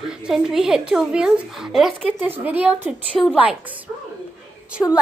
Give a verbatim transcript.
Since we hit two views, let's get this video to two likes. Two likes.